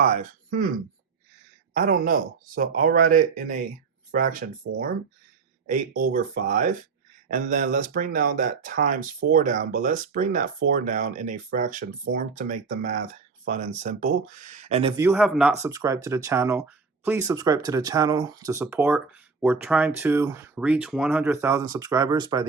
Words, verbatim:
five. Hmm, I don't know. So I'll write it in a fraction form, eight over five. And then let's bring down that times four down, but let's bring that four down in a fraction form to make the math fun and simple. And if you have not subscribed to the channel, please subscribe to the channel to support. We're trying to reach one hundred thousand subscribers by the